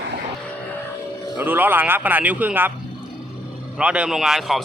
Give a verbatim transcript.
เราดูล้อหลังครับขนาดนิ้วครึ่งครับล้อเดิมโรงงานขอบ